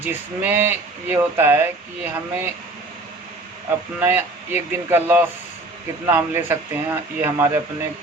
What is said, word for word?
जिसमें ये होता है कि हमें अपना एक दिन का लॉस कितना हम ले सकते हैं, ये हमारे अपने